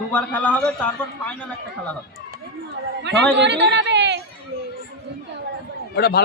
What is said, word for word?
দুবার খেলা হবে, তারপর ফাইনাল একটা খেলা হবে। সবাই রেডি? ওটা